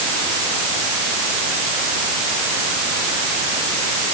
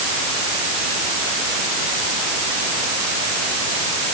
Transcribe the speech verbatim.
(no speech)